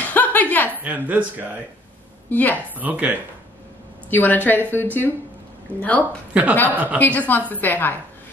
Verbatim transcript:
Yes. And this guy. Yes. Okay. Do you want to try the food too? Nope. Nope. He just wants to say hi.